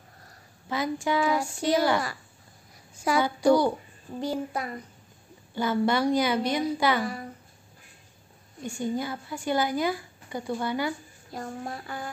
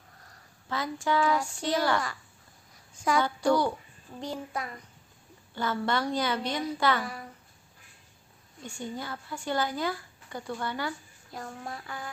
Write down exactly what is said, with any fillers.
Pancasila. Satu. Bintang. Lambangnya bintang. Isinya apa silanya? Ketuhanan yang Maha